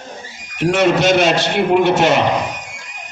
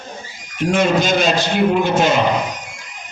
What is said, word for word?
இன்னொரு பேர் அடிச்சுட்டு கொடுக்க போறோம்.